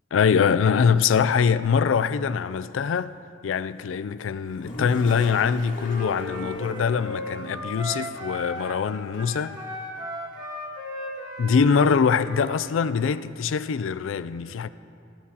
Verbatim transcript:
ايوه، انا أنا بصراحه هي مره وحيده انا عملتها، يعني ك- لان كان التايم لاين عندي كله عن الموضوع ده لما كان ابي يوسف ومروان موسى. دي المره الوحيده، ده اصلا بدايه اكتشافي للراب ان في حاجه